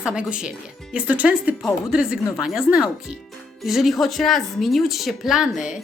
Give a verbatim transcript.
samego siebie. Jest to częsty powód rezygnowania z nauki. Jeżeli choć raz zmieniły Ci się plany